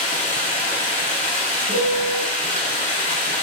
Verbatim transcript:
(no speech)